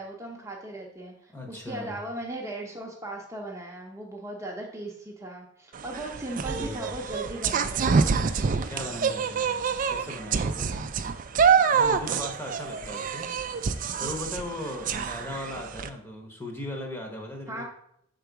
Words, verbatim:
वो तो हम खाते रहते हैं। उसके अच्छा। अलावा मैंने रेड सॉस पास्ता बनाया, वो बहुत ज़्यादा टेस्टी था और बहुत सिंपल भी था, बहुत जल्दी बना था। क्या बनाया? कैसे बनाया? मुझे पास्ता अच्छा लगता है। और वो पता है वो मैदा वाला आता है ना, तो सूजी वाला भी आता है, पता है तेरे को? हाँ